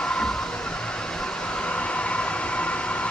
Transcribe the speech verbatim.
(no speech)